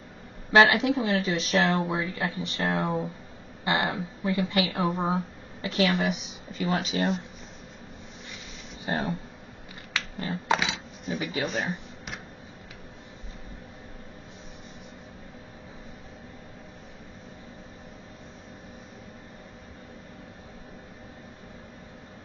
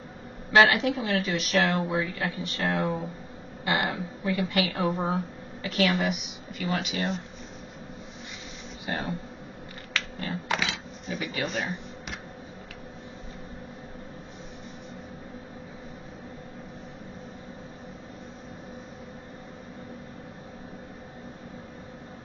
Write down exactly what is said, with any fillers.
But I think I'm going to do a show where I can show, um, where you can paint over a canvas if you want to. So, yeah, no big deal there.